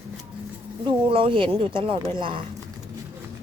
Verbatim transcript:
ดูเราเห็นอยู่ตลอดเวลา